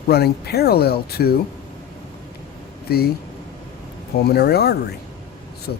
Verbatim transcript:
running parallel to the pulmonary artery. So